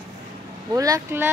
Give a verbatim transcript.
Bulaklak.